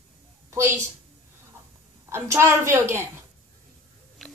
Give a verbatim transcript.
Please. I'm trying to reveal a game.